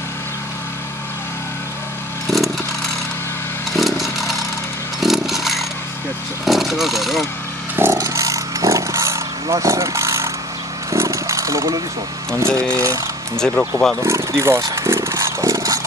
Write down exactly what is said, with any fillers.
Schiaccia davvero, l'asse sono quello di sotto. Non sei, non sei preoccupato? Di cosa?